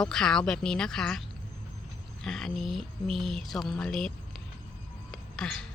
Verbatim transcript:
ขาวๆแบบนี้นะคะอ่ะอันนี้มีสองเมล็ดอ่ะ